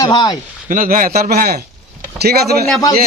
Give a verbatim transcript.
ভাই বিনোদ ভাই তার ভাই ঠিক আছে